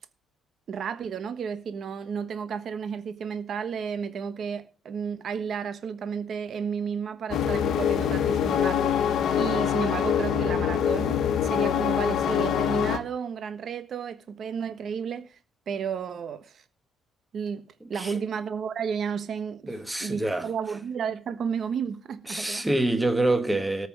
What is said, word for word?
rápido, ¿no? Quiero decir, no, no tengo que hacer un ejercicio mental, de me tengo que mm, aislar absolutamente en mí misma para estar aquí corriendo tantísimo rato. Y sin embargo, creo que la maratón sería como, vale, sí, he terminado, un gran reto, estupendo, increíble, pero uf, l- las últimas dos horas yo ya no sé, en- Es- yo ya. estaría aburrida de estar conmigo misma, la verdad. Sí, yo creo que